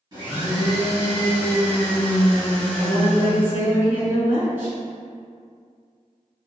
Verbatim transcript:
Mm, I wouldn't necessarily have no lunch.